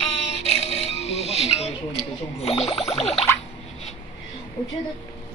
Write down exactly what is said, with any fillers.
我觉得